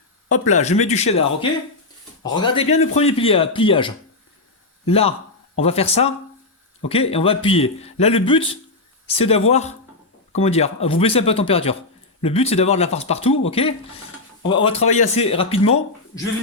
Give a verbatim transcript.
Hop là, je mets du cheddar, ok? Regardez bien le premier pliage. Là, on va faire ça, ok? Et on va appuyer. Là, le but, c'est d'avoir, comment dire, vous baissez un peu la température. Le but, c'est d'avoir de la farce partout, ok? On va, on va travailler assez rapidement. Je vais